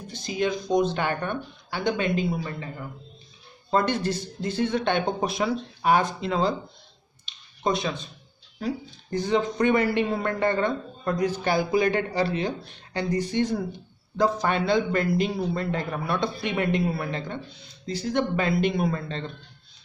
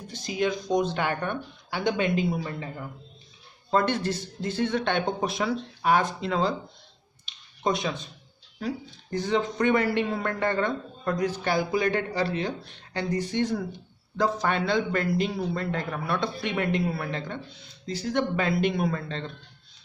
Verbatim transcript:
the shear force diagram and the bending moment diagram. What is this? This is the type of question asked in our questions. Hmm? This is a free bending moment diagram, what was calculated earlier, and this is the final bending moment diagram, not a free bending moment diagram. This is the bending moment diagram.